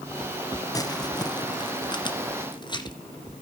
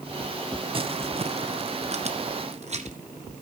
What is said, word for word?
(no speech)